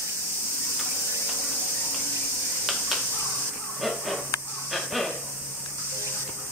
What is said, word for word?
(no speech)